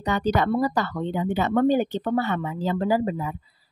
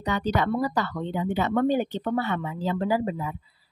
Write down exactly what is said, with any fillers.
kita tidak mengetahui dan tidak memiliki pemahaman yang benar-benar